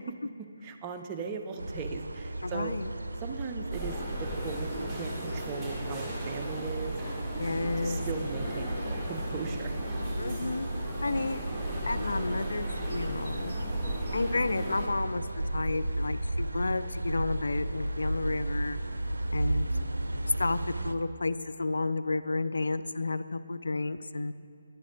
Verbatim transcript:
on today of all days. So Right. sometimes it is difficult when you can't control how your family is to Mhm. still maintain composure. Mhm. I mean, as my mother's and granted, my mom was the type, like, she loved to get on a boat and be on the river and stop at the little places along the river and dance and have a couple of drinks and